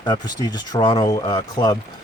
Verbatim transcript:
uh, prestigious Toronto uh, club